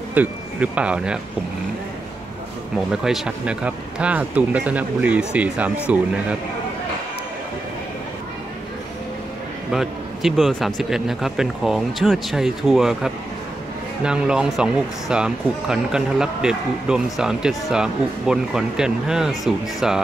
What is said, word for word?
ตึกหรือเปล่านะฮะผมมองไม่ค่อยชัดนะครับท่าตูมรัตนบุรีสี่สามศูนย์นะครับบัตรที่เบอร์สามสิบเอ็ดนะครับเป็นของเชิดชัยทัวร์ครับนางรองสองหกสามขุขันกันทลักษ์เดชอุดมสามเจ็ดสามอุบลขอนแก่นห้าศูนย์สาม